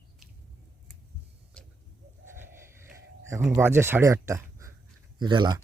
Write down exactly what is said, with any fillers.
এখন বাজে সাড়ে আটটা বেলা।